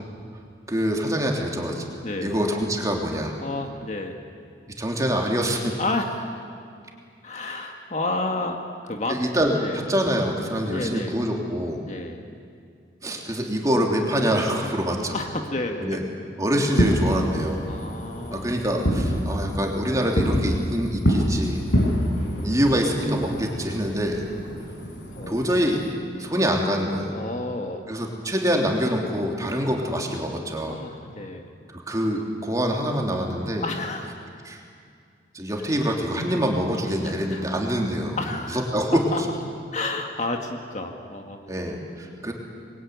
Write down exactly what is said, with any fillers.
그 사장님한테 여쭤봤죠. 네. "이거 정체가 뭐냐?" 어 네. 이 정체는 아니었습니다. 아. 아 그 막 일단 네. 탔잖아요. 그 사람들 열심히 네네. 구워 줬고. 네. 그래서 "이거를 왜 파냐?"라고 물어봤죠. 네. 근데 어르신들이 좋아한대요. 아 아. 그니까 아 약간 '우리나라도 이런 게 있긴 있겠지. 이유가 있으니까 먹겠지.' 했는데 어. 도저히 손이 안 가는 거예요. 어. 그래서 최대한 남겨 놓고 다른 거부터 맛있게 먹었죠. 네. 그 그 고안 하나만 남았는데 저 옆 테이블한테 "이거 한 입만 먹어 주겠냐." 이랬는데 안 된대요. 무섭다고. 아 진짜. 아. 예. 그